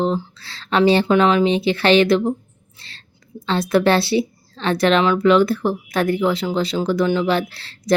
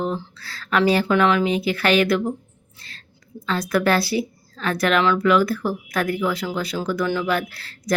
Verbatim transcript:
আমি এখন আমার মেয়েকে খাইয়ে দেবো। আজ তবে আসি। আর যারা আমার ব্লগ দেখো তাদেরকে অসংখ্য অসংখ্য ধন্যবাদ।